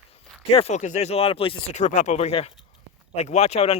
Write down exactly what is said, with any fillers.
Careful, because there's a lot of places to trip up over here. Like, watch out under